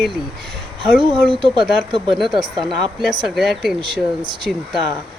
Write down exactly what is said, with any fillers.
केली. हळूहळू तो पदार्थ बनत असताना आपल्या सगळ्या टेन्शन्स, चिंता